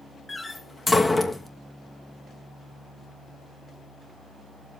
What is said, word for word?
(no speech)